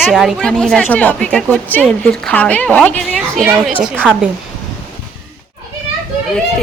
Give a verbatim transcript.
আর এখানে এরা সব অপেক্ষা করছে এদের খাওয়ার পর এরা হচ্ছে খাবে।